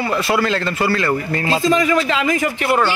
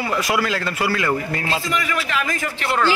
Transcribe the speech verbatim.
শর্মিলা একদম শর্মিলা হই মেন মাছ মানুষের মধ্যে আমি সবচেয়ে বড়